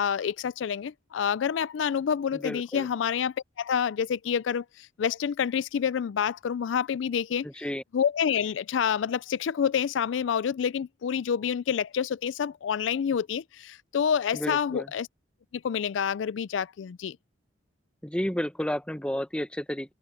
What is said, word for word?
अ, एक साथ चलेंगे। अ, अगर मैं अपना अनुभव बोलूँ तो देखिए बिल्कुल। हमारे यहाँ पे क्या था जैसे कि अगर वेस्टर्न कंट्रीज़ की भी अगर मैं बात करूँ वहाँ पे भी देखिए जी। होते हैं छा मतलब शिक्षक होते हैं सामने मौजूद लेकिन पूरी जो भी उनके लेक्चर्स होती हैं सब ऑनलाइन ही होती है। तो ऐसा हो बिल्कुल। ऐसा देखने को मिलेगा अगर भी जाके जी। जी, बिल्कुल, आपने बहुत ही अच्छे तरी